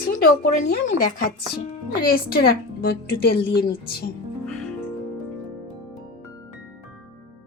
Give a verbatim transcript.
Do করে নিয়ে আমি দেখাচ্ছি, রেস্টে রাখবো, একটু তেল দিয়ে নিচ্ছি।